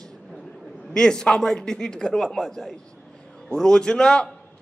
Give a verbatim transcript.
બે સામયિક ડિલીટ કરવામાં જાય છે. રોજના